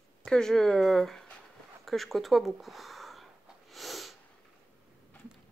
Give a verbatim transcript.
que je, que je côtoie beaucoup.